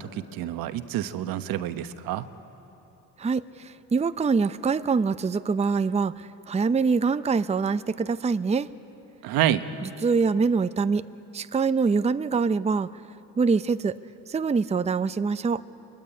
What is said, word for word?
時っていうのはいつ相談すればいいですか？はい。違和感や不快感が続く場合は、早めに眼科へ相談してくださいね。はい。頭痛や目の痛み、視界の歪みがあれば、無理せず、すぐに相談をしましょう。